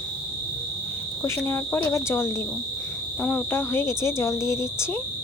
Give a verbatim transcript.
কষে নেওয়ার পর এবার জল দিব। তো আমার ওটা হয়ে গেছে, জল দিয়ে দিচ্ছি।